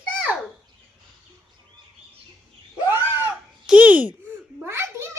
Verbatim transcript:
কি